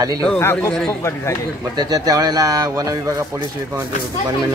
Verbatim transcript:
झालेली मग त्याच्या त्यावेळेला वन विभाग पोलीस